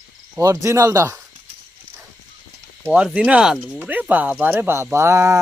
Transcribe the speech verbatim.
অরিজিনালটা অরিজিনাল। ওরে বাবা রে বাবা।